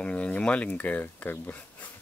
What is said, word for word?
У меня не маленькая, как бы.